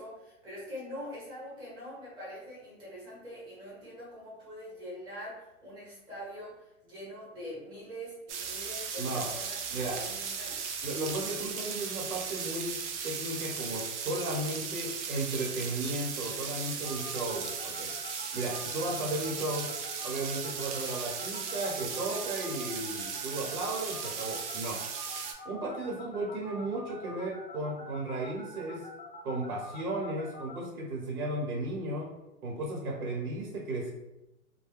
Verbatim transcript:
pero es que no, es algo que no me parece interesante y no entiendo cómo puede llenar un estadio lleno de miles y miles de no, personas. Mira, lo, lo que tú sabes es una parte muy técnica, como solamente entretenimiento, solamente un show. Okay. Mira, tú vas a ver un show, obviamente tú vas a ver a la chica que toca y tú aplaudes y se acabó. No. Un partido de fútbol tiene mucho que ver con, con raíces, con pasiones, con cosas que te enseñaron de niño, con cosas que aprendiste, que